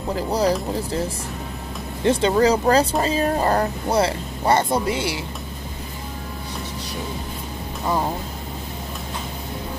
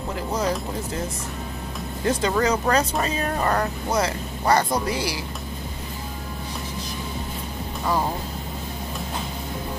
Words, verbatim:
what it was. What is this? This the real breast right here, or what? Why it's so big? Oh.